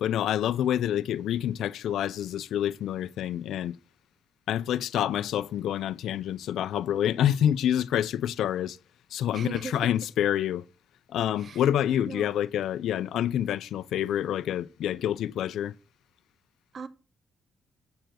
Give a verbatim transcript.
But no, I love the way that like it recontextualizes this really familiar thing, and I have to like stop myself from going on tangents about how brilliant I think Jesus Christ Superstar is. So I'm gonna try and spare you. Um, what about you? Do you have like a yeah an unconventional favorite or like a yeah guilty pleasure?